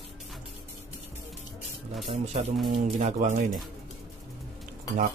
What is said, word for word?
Wala tayong masyadong ginagawa ngayon eh.